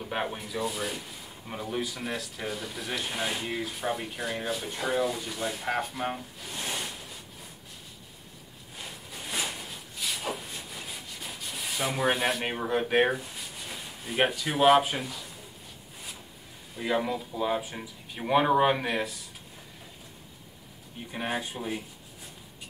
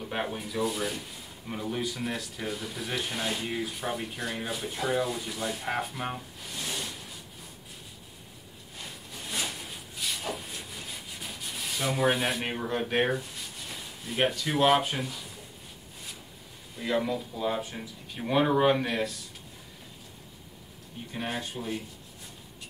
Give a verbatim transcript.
The bat wings over it. I'm going to loosen this to the position I'd use, probably carrying it up a trail, which is like half mount. Somewhere in that neighborhood there. You got two options. You got multiple options. If you want to run this, you can actually